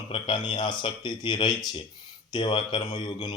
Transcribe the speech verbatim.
પ્રકારની આસક્તિથી રહિત છે તેવા કર્મયોગીનું